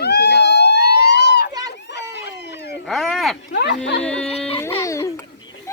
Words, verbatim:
พี่น้องอ่า